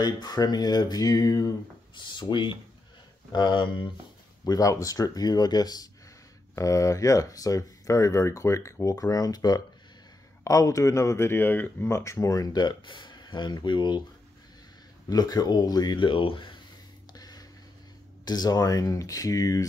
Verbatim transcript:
A Premier View suite um, without the strip view, I guess. Uh, yeah, so very, very quick walk around, but I will do another video much more in depth, and we will look at all the little design cues